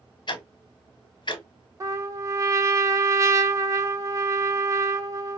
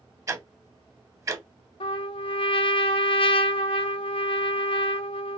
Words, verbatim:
(no speech)